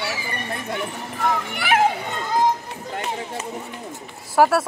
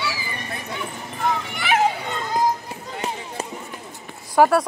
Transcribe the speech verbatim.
स्वतः